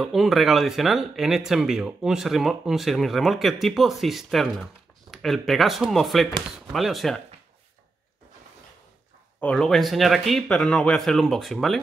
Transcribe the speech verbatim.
Un regalo adicional en este envío, un, un semirremolque tipo cisterna, el Pegaso Mofletes, ¿vale? O sea, os lo voy a enseñar aquí, pero no voy a hacer el unboxing, ¿vale?